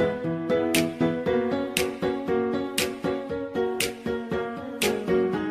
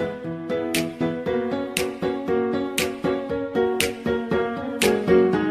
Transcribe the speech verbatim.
(no speech)